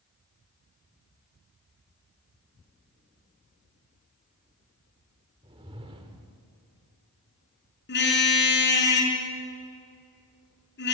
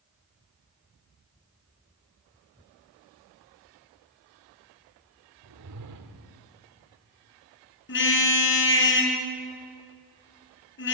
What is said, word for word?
(no speech)